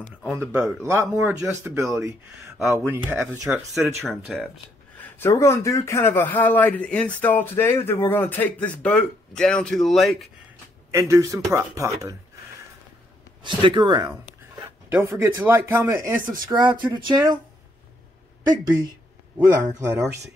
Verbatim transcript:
on the boat. A lot more adjustability uh, when you have a set of trim tabs. So we're going to do kind of a highlighted install today. Then we're going to take this boat down to the lake and do some prop popping. Stick around. Don't forget to like, comment, and subscribe to the channel. Big B with Ironclad R C.